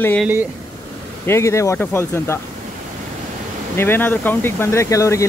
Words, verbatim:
ಹೇಳಿ ಹೇಗಿದೆ water falls ಅಂತ. ನೀವೇನಾದರೂ ಕೌಂಟಿಗೆ ಬಂದರೆ ಕೆಲವರಿಗೆ